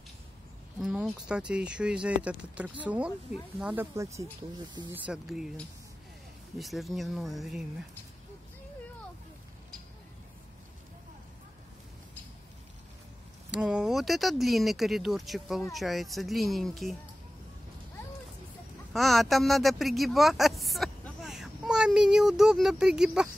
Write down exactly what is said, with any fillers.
Ну, кстати, еще и за этот аттракцион надо платить тоже пятьдесят гривен, если в дневное время. О, вот это длинный коридорчик получается, длинненький. А, там надо пригибаться. Маме неудобно пригибаться.